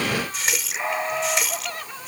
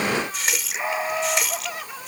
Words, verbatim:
(no speech)